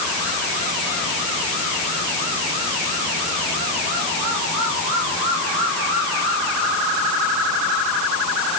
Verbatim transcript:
(no speech)